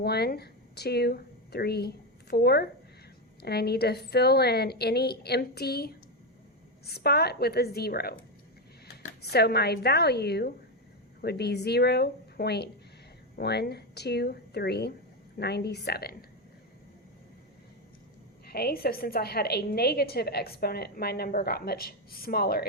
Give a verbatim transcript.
One, two, three, four. And I need to fill in any empty spot with a zero. So my value would be zero point one two three nine seven. Okay, so since I had a negative exponent, my number got much smaller.